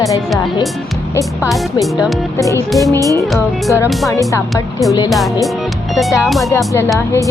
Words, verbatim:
करायचं आहे एक पाच मिनटं। तर इथे मी गरम पाणी तापत ठेवलेलं आहे। आता त्यामध्ये आपल्याला हे